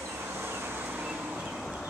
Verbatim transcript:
(no speech)